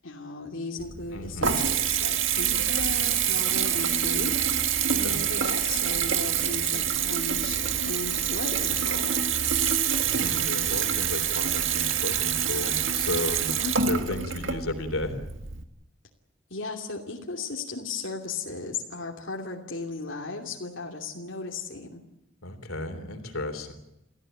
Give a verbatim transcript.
Now, these include essentials like water, and food. And they also involve things like orange and blood control. So, there are things we use every day? Yeah, so ecosystem services are part of our daily lives without us noticing. Okay, interesting.